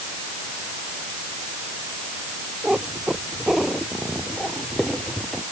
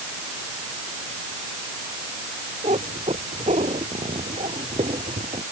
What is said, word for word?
(no speech)